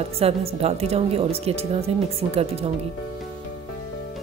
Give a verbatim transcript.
के साथ मैं डालती जाऊंगी और इसकी अच्छी तरह से मिक्सिंग करती जाऊंगी।